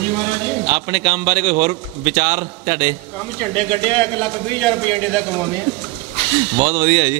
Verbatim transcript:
अपने काम बारे कोई होर विचार तुहाडे? काम झंडे गड्ढे एक लाख बीस हज़ार रुपये इंडिया दा कमाउने आ। बहुत वधिया जी।